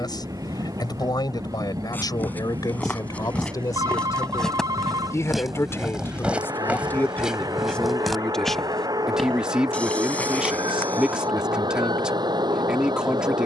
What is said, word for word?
and blinded by a natural arrogance and obstinacy of temper, he had entertained the most lofty opinion of his own erudition, and he received with impatience, mixed with contempt, any contradiction